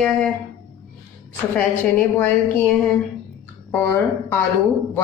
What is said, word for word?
किया है, सफ़ेद चने बॉयल किए हैं और आलू